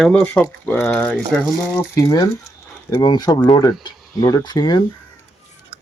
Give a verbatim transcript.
হলো সব এটা হলো ফিমেল এবং সব লোডেড লোডেড ফিমেল